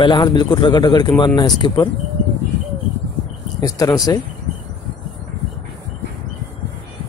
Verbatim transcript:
पहला हाथ बिल्कुल रगड़ रगड़ के मारना है इसके ऊपर, इस तरह से।